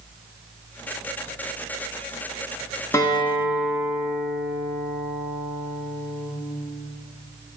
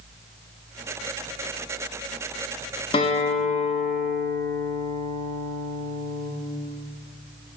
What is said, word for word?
(no speech)